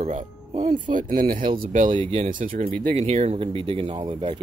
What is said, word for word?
about one foot, and then it holds the belly again. And since we're going to be digging here, and we're going to be digging all the way back to